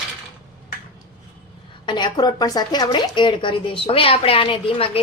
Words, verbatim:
અને અખરોટ પણ સાથે આપણે એડ કરી દઈશું. હવે આપણે આને ધીમા